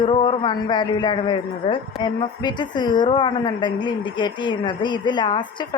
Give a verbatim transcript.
Zero or one വാല്യൂയിലാണ് വരുന്നത്. M F bit zero ആണെന്നുണ്ടെങ്കിൽ indicate ചെയ്യുന്നത് ഇത് ലാസ്റ്റ്